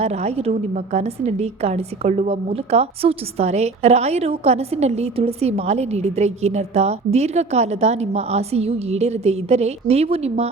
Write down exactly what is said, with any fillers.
ರಾಯರು ನಿಮ್ಮ ಕನಸಿನಲ್ಲಿ ಕಾಣಿಸಿಕೊಳ್ಳುವ ಮೂಲಕ ಸೂಚಿಸುತ್ತಾರೆ. ರಾಯರು ಕನಸಿನಲ್ಲಿ ತುಳಸಿ ಮಾಲೆ ನೀಡಿದ್ರೆ ಏನರ್ಥ? ದೀರ್ಘಕಾಲದ ನಿಮ್ಮ ಆಸೆಯು ಈಡೇರದೇ ಇದ್ದರೆ ನೀವು ನಿಮ್ಮ